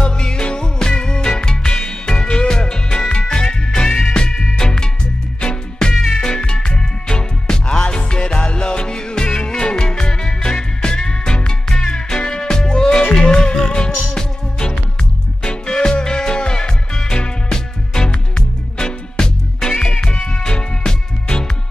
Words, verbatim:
(no speech)